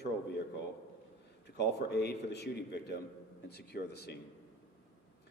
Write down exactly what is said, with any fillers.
patrol vehicle to call for aid for the shooting victim and secure the scene.